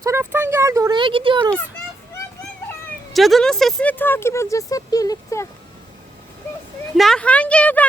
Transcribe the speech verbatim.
Bu taraftan geldi, oraya gidiyoruz. Cadının sesini takip edeceğiz hep birlikte. Ne, hangi evden